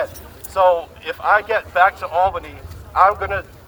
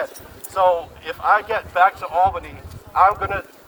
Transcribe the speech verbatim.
So if I get back to Albany, I'm going to